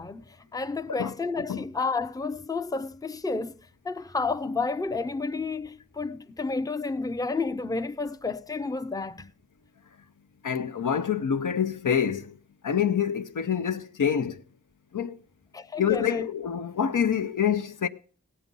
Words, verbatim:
And the question that she asked was so suspicious that how, why would anybody put tomatoes in biryani? The very first question was that. And one should look at his face. I mean, his expression just changed. I mean, he was like, Correct. what is he even saying?